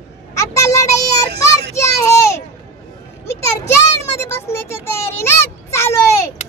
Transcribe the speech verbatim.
आता लढाईवर पर्ची आहे, मी तर जेल मध्ये बसण्याच्या तयारीने चालू आहे।